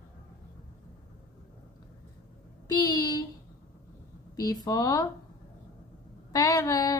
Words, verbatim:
P. P for parrot.